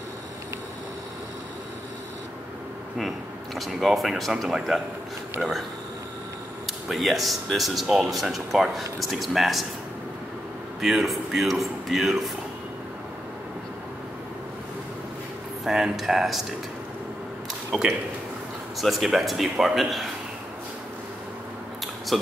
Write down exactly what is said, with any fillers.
Hmm, or some golfing or something like that, whatever. But yes, this is all of Central Park. This thing's massive. Beautiful, beautiful, beautiful. Fantastic. Okay, so let's get back to the apartment.